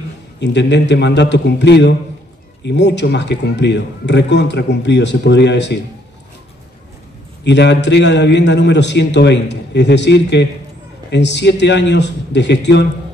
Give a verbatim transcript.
intendente mandato cumplido y mucho más que cumplido, recontra cumplido se podría decir. Y la entrega de la vivienda número ciento veinte, es decir que en siete años de gestión